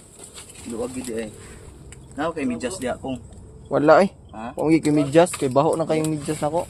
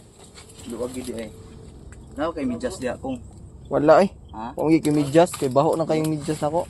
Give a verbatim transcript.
Luwag gid ay. Naw kay medyas di akong. Wala eh. Ha? Kung gi kay medyas kay baho na kayong medyas nako.